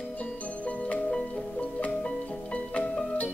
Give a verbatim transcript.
(no speech)